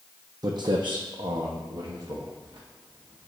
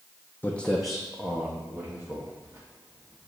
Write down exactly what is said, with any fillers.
Footsteps on wooden floor.